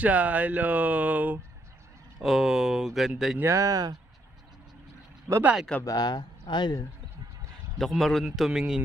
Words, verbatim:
Hello. Oh, ganda niya. Babae ka ba? Ay, hindi ako marunong tumingin.